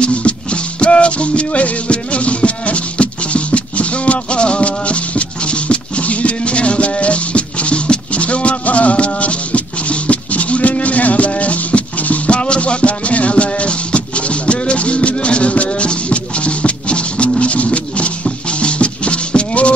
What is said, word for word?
Oh, come you ever know me. Don't walk on. You didn't have it. Don't walk on. You didn't have it. Power what I have it. Get it, you didn't have it.